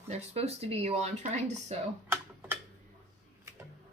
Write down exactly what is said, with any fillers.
They're supposed to be while I'm trying to sew.